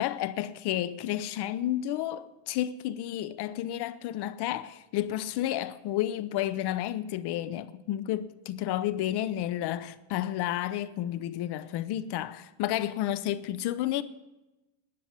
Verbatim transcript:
Eh, è perché crescendo cerchi di eh, tenere attorno a te le persone a cui vuoi veramente bene, comunque ti trovi bene nel parlare, condividere la tua vita. Magari quando sei più giovane